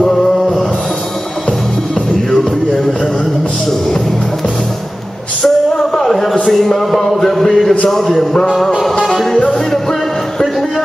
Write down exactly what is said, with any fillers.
You'll be in heaven soon. Say, everybody haven't seen my balls that big and salty and brown. Did you ever see the big, big